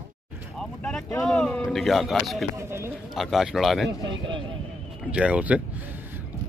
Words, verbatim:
देखिए आकाश के आकाश लड़ा रहे जय हो से